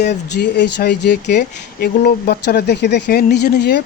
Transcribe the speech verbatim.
F G H I J K এগুলো বাচ্চারা দেখে দেখে নিজে নিজে